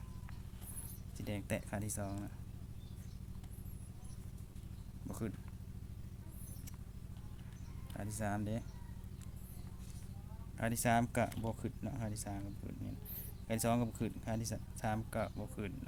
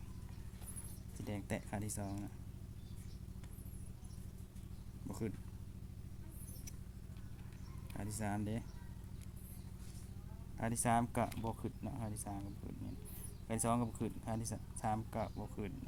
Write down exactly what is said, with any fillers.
สีแดงแตะขาที่สองนะบ่ขึ้นขาที่สามเด้ขาที่สามกะบ่ขึ้นเนาะขาที่สามก็บ่ขึ้นเนี่ยขาที่สองก็บ่ขึ้นขาที่สามก็บ่ขึ้น